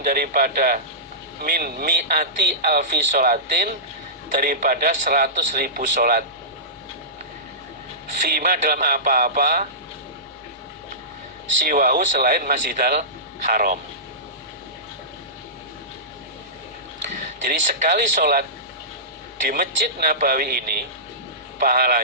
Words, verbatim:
daripada min mi'ati alfi sholatin, daripada seratus ribu sholat. Fima dalam apa-apa siwahu selain Masjidil Haram. Jadi sekali sholat di Masjid Nabawi ini pahalanya